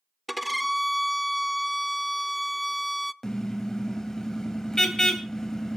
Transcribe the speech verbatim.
(no speech)